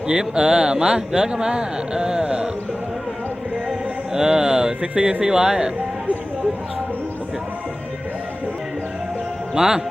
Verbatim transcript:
ยิ้มเออมาเดินเข้ามาเออเออเซ็กซี่เซ็กซี่ไว้โอเคมา